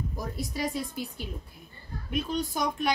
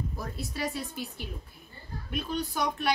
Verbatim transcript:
और इस तरह से इस पीस की लुक है, बिल्कुल सॉफ्ट